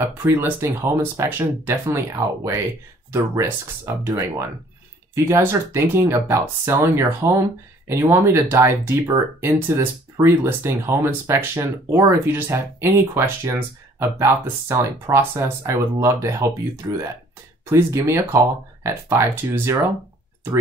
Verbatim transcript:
a pre-listing home inspection definitely outweigh the risks of doing one. If you guys are thinking about selling your home and you want me to dive deeper into this pre-listing home inspection, or if you just have any questions about the selling process, I would love to help you through that. Please give me a call at five two zero,